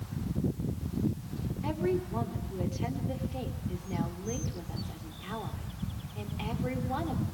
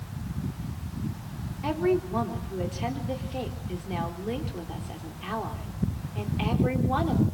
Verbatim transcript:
Every woman who attended the fete is now linked with us as an ally, and every one of them